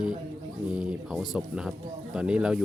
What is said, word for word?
มีเผาศพนะครับตอนนี้เราอยู่